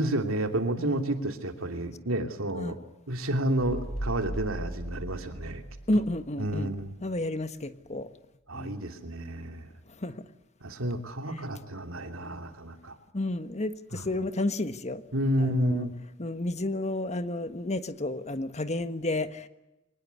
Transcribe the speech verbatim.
ですよね。やっぱりもちもちっとして、やっぱりね、その牛派の皮じゃ出ない味になりますよね、きっと。うんうんうんううん。ん。パパやります、結構。あ、いいですね。あ、そういうの皮からってのはないな、なかなか。うん、えちょっとそれも楽しいですよ。うあの、ん。うん、水の、あのね、ちょっとあの加減で